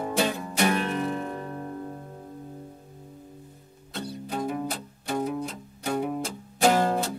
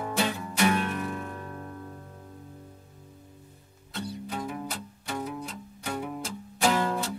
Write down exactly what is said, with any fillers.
(no speech)